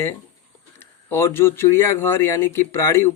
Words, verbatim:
और जो चिड़ियाघर यानी कि प्राणी